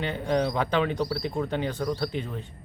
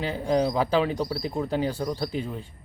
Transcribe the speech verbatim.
વાતાવરણની તો પ્રતિકૂળતાની અસરો થતી જ હોય છે.